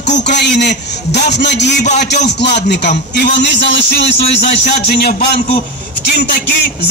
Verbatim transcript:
України дав надії багатьом вкладникам, і вони залишили свої заощадження в банку. Втім, такі